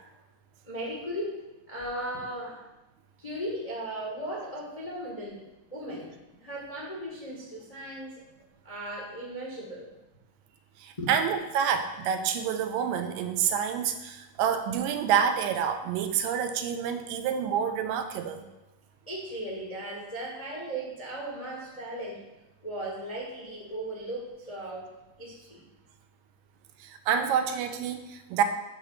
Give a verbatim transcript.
Marie Curie, uh, Curie uh, was a phenomenal woman. Her contributions to science are immeasurable. And the fact that she was a woman in science uh, during that era makes her achievement even more remarkable. It really does. That highlights how much talent was likely overlooked throughout history. Unfortunately, that